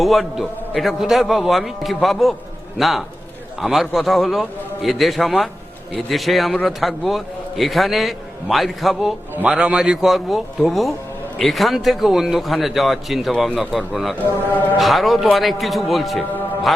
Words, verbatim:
সৌহার্দ্য এটা কোথায় পাবো? আমি কি পাবো? না, আমার কথা হলো এ দেশ আমার, এ দেশে আমরা থাকবো, এখানে মাইর খাবো, মারামারি করব, তবু এখান থেকে অন্যখানে যাওয়ার চিন্তা ভাবনা করবো না। ভারত অনেক কিছু বলছে,